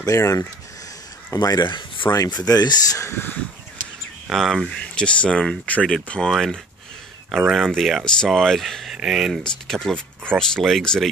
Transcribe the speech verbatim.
there, and I made a frame for this. Um, just some treated pine around the outside and a couple of crossed legs at each